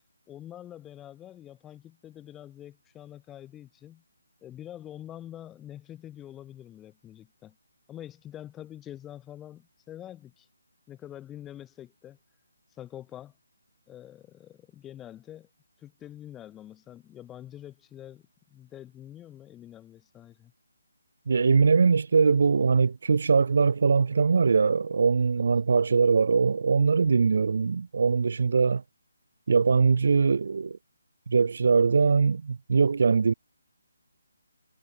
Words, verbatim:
Onlarla beraber yapan kitle de biraz Z kuşağına kaydığı için e, biraz ondan da nefret ediyor olabilirim rap müzikten. Ama eskiden tabii Ceza falan severdik. Ne kadar dinlemesek de Sagopa e, genelde Türkleri dinlerdim ama sen yabancı rapçiler de dinliyor mu Eminem vesaire? Ya Eminem'in işte bu hani kült şarkılar falan filan var ya, onun hani parçaları var. O, onları dinliyorum. Onun dışında yabancı rapçilerden yok yani.